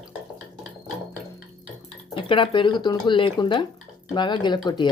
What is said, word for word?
ఎక్కడ పెరుగు తుణుకులు లేకుండా బాగా గిలకొట్టియాలి.